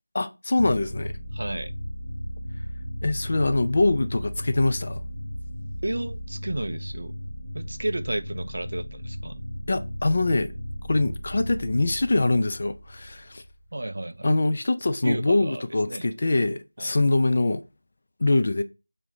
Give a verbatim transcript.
あ、そうなんですね。はい。え、それはあの、防具とかつけてました？いや、つけないですよ。えつけるタイプの空手だったんですか？いや、あのね、これ、空手ってに種類あるんですよ。はいはいはい。あの、一つはその流派防具とかをつけがですね。て、はい。寸止めのルールで